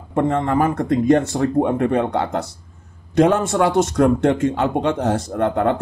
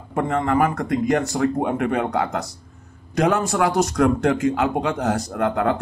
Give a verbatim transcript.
penanaman ketinggian seribu mdpl ke atas. Dalam seratus gram daging alpukat khas, rata-rata